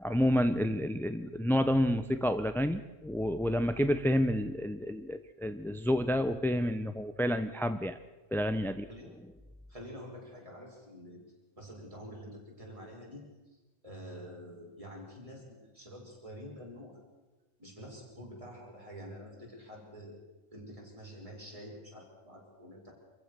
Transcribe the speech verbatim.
عموما ال ال النوع ده من الموسيقى او الاغاني، ولما كبر فهم ال ال الذوق ده وفهم انه فعلا يتحب يعني في الاغاني القديمه. خليني خليني اقول لك حاجه. عارف ال- مثلا انت عمر اللي انت بتتكلم عليها دي، آه يعني في ناس الشباب الصغيرين غنوها مش بنفس الذوق بتاعها ولا حاجه. يعني انا افتكر حد، بنت كان اسمها شيماء الشايب، مش عارف انت عارف الاغنيه